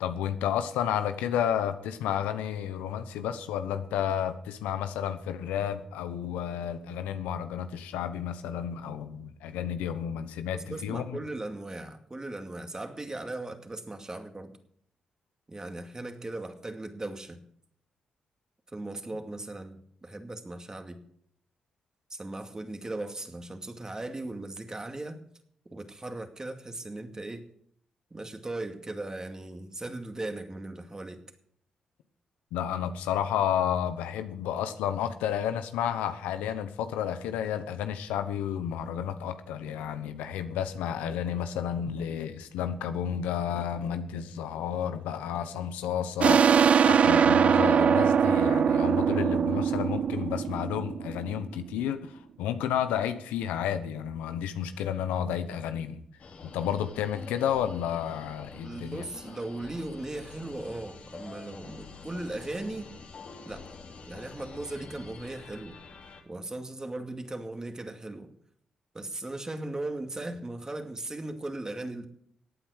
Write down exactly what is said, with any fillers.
طب وانت اصلا على كده بتسمع اغاني رومانسي بس، ولا انت بتسمع مثلا في الراب او آه، اغاني المهرجانات الشعبي مثلا، او الاغاني دي عموما سمعت بسمع كل فيهم؟ الأنواع، كل الأنواع. ساعات بيجي عليا وقت بسمع شعبي برضه، يعني أحيانا كده بحتاج للدوشة. في المواصلات مثلا بحب أسمع شعبي، سماعة في ودني كده بفصل عشان صوتها عالي والمزيكا عالية، وبتحرك كده تحس إن أنت إيه، ماشي طاير كده، يعني سادد ودانك من اللي حواليك. لا انا بصراحة بحب اصلا اكتر اغاني اسمعها حاليا الفترة الاخيرة هي الاغاني الشعبي والمهرجانات اكتر. يعني بحب اسمع اغاني مثلا لاسلام كابونجا، مجدي الزهار بقى، عصام صاصة، احمد حمزة، الناس دي. يعني هم دول اللي مثلا ممكن بسمع لهم اغانيهم كتير، وممكن اقعد اعيد فيها عادي. يعني ما عنديش مشكلة ان انا اقعد اعيد اغانيهم. انت برضو بتعمل كده ولا ايه الدنيا؟ بص، لو ليه أغنية حلوة اه، أما لو كل الأغاني لأ. يعني أحمد موزة ليه كام أغنية حلوة، وعصام صاصا برضه ليه كام أغنية كده حلوة. بس أنا شايف إن هو من ساعة ما خرج من السجن كل الأغاني